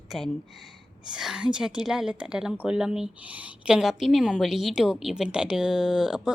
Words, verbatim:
ikan. So, jadilah letak dalam kolam ni. Ikan gapi memang boleh hidup, even tak ada apa